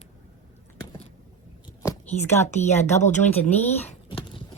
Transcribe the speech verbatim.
He's got the uh, double jointed knee.